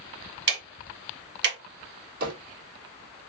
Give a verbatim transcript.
(no speech)